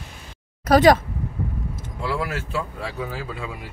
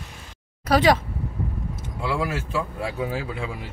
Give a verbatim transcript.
ଖାଉଛ ଭଲ ବନେଇଛ ରାଗ ନାହିଁ ବଢିଆ ବନେଇଛ